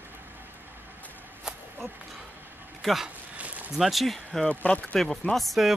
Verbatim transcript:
Оп. Така. Значи, пратката е в нас.